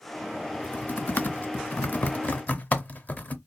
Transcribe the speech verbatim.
(no speech)